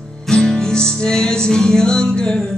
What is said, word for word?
He stares a young girl